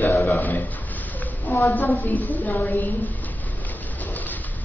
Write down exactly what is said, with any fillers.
about me. Oh, don't be silly.